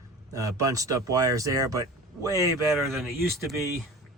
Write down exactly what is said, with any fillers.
uh, bunched up wires there, but way better than it used to be.